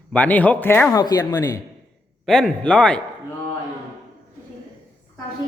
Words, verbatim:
บัดนี้หกแถวเฮาเขียนมื้อนี้เป็นร้อย